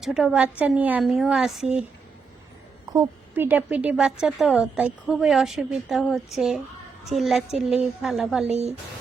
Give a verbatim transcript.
ছোট বাচ্চা নিয়ে আমিও আসি, খুব পিটাপিটি বাচ্চা তো, তাই খুবই অসুবিধা হচ্ছে, চিল্লাচিল্লি ফালাফালি